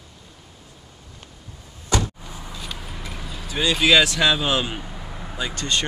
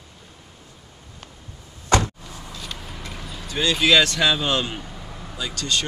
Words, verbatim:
If you guys have um like tissue